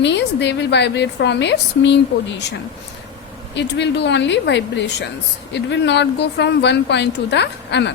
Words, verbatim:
means they will vibrate from its mean position. It will do only vibrations. It will not go from one point to the another.